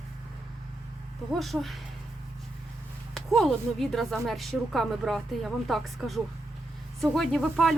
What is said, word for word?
Того, що холодно відра замерзші руками брати, я вам так скажу. Сьогодні випалюю.